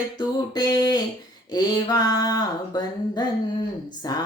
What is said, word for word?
તૂટે એવા બંધન સા